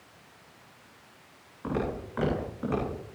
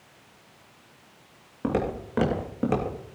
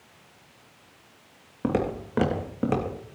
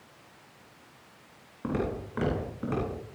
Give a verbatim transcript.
(no speech)